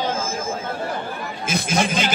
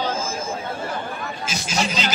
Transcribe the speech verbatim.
इस धरती